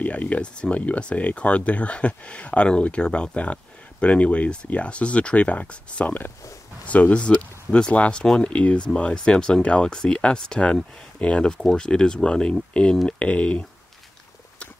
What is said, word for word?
Yeah, you guys see my U S A A card there. I don't really care about that. But anyways, yeah, so this is a Travax Summit. So this is a, this last one is my Samsung Galaxy S ten, and of course it is running in a